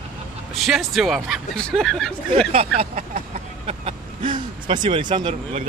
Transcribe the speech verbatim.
Счастья вам! Спасибо, Александр.